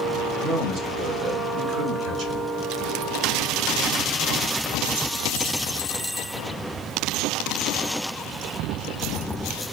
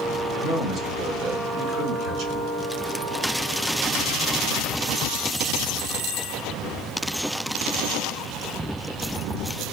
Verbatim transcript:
No, Mister Birdhead, you couldn't catch him.